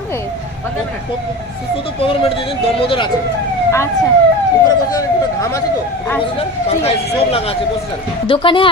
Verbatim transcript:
শুধু পনেরো মিনিট দিন দমোদর আছে। আচ্ছা উপরে বসে একটু ঘাম আছে তো, বসে যান, পাখা সব লাগা আছে, বসে যান দোকানে।